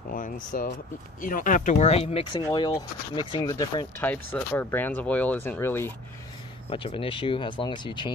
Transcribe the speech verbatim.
one, so you don't have to worry. Mixing oil, mixing the different types of, or brands of oil isn't really much of an issue as long as you change